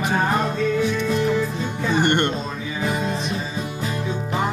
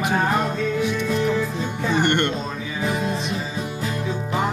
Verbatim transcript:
Out here in California.